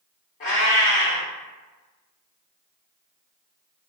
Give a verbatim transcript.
(no speech)